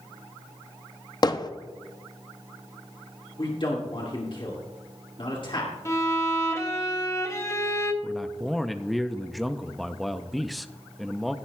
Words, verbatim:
We don't want him killed, not attacked. We're not born and reared in the jungle by wild beasts. In a monk